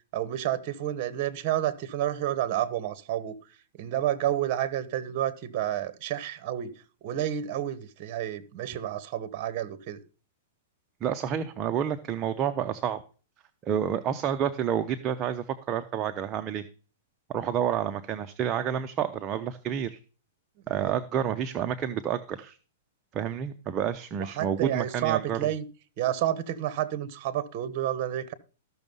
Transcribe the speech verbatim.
أو مش على التليفون، اللي مش هيقعد على التليفون هيروح يقعد على قهوة مع أصحابه، إنما جو العَجَل ده دلوقتي بقى شاح أوي، قليل أوي اللي تلاقيه ماشي مع أصحابه بعَجَل وكده. لأ صحيح، ما أنا باقول لك الموضوع بقى صعب. آآ أصلًا أنا دلوقتي لو جيت دلوقتي عايز أفكّر أركب عَجَلة هاعمل إيه؟ أروح أدوّر على مكان، هاشتري عَجَلة مش هاقدر، مبلغ كبير. أأجّر ما فيش أماكن بتأجّر، فاهمني؟ ما بقاش مش وحتى موجود يعني مكان صعب يأجّرني. تلاقي يعني صعب تقنع حد من صحابك تقول له يالّا نركب.